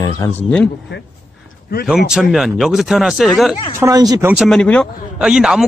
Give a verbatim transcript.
네, 간수님. 병천면. 여기서 태어났어요? 여기가 천안시 병천면이군요. 아, 이 나무